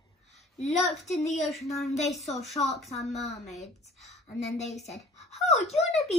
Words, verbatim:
looked in the ocean and they saw sharks and mermaids. And then they said, oh, you want to be